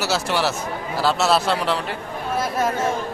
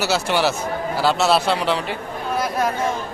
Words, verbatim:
customer আছে আর আপনার আশা মোটামুটি